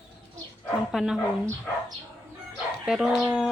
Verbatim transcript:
ng panahon. Pero